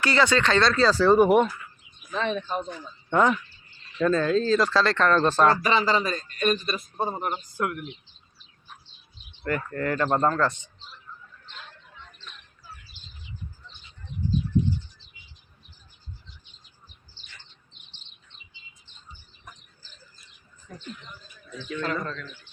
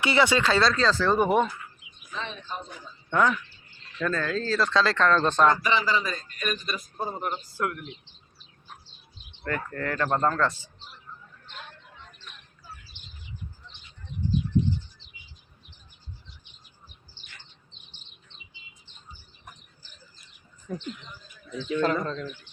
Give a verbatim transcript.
কি আছে খাইবার কি আছে ও তো হো না এনে খাওয়া যাবে না হ্যাঁ এনে এই এটা খালে খাড়া গোসা দাঁড়ান দাঁড়ান দাঁড়ান এর ভিতরে প্রথম কথা ছবি দিলি এ এটা বাদাম গাছ এই কি হলো